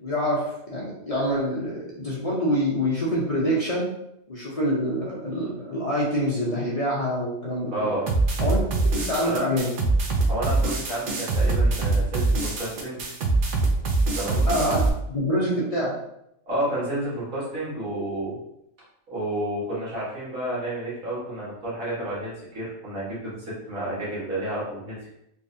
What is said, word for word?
ويعرف يعني يعمل الداشبورد وي ويشوف الprediction ويشوف ال ال الitems اللي هيبيعها والكلام ده كله. آه. هو أنت بتتعامل هو أنا أماني. هو أنا الproject عندي كان تقريبًا sales forecasting تمام؟ آه، ده الproject بتاعك. آه، كان sales forecasting و وكناش عارفين بقى نعمل إيه في الأول، كنا هنختار حاجة تبع الhealth care، كنا هنجيب dataset مع كده ليها علاقة بالhealth